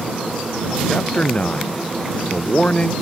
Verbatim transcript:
Chapter nine. The Warning